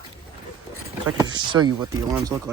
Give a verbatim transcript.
So I can show you what the alarms look like.